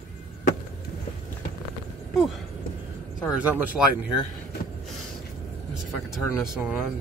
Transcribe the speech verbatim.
Whew. Sorry, there's not much light in here. Let's see if I can turn this on.